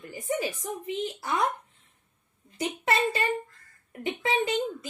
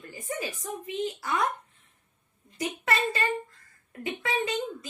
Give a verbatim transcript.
isn't it? So we are dependent, depending the